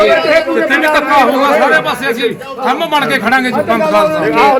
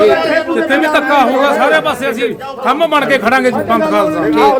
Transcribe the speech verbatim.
ਜਿੱਥੇ ਵੀ ਧੱਕਾ ਹੋਊਗਾ ਸਾਰੇ ਪਾਸੇ ਅਸੀਂ ਥੰਮ ਬਣ ਕੇ ਖੜਾਂਗੇ ਜੀ ਪੰਥ ਖਾਲਸਾ।